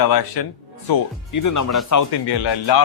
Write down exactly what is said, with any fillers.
Collection. So ഇത് നമ്മുടെ south ഇന്ത്യയിലെ